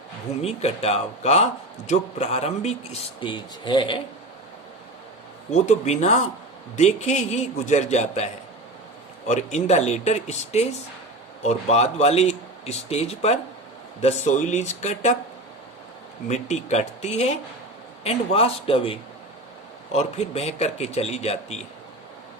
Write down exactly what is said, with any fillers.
भूमि कटाव का जो प्रारंभिक स्टेज है वो तो बिना देखे ही गुजर जाता है, और इन द लेटर स्टेज और बाद वाली स्टेज पर the soil is cut up, मिट्टी कटती है, एंड वाश्ड अवे, और फिर बह करके चली जाती है।